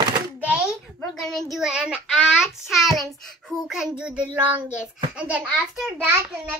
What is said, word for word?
Today we're gonna do an art challenge. Who can do the longest? And then after that, the next